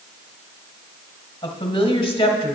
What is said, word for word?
A familiar step drew